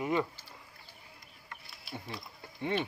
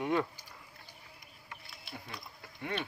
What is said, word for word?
อืมอืม